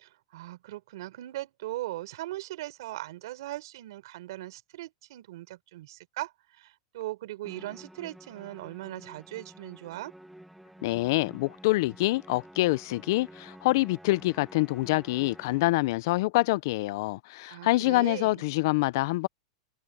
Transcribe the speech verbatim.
아 그렇구나. 근데 또 사무실에서 앉아서 할 수 있는 간단한 스트레칭 동작 좀 있을까? 또 그리고 이런 스트레칭은 얼마나 자주 해 주면 좋아? 네, 목 돌리기, 어깨 으쓰기, 허리 비틀기 같은 동작이 간단하면서 효과적이에요. 아 한 시간에서 그래? 두 시간마다 한 번